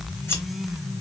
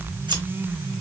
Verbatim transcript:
(no speech)